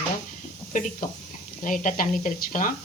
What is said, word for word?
பிடிக்கும். லைட்டாக தண்ணி தெளிச்சுக்கலாம்.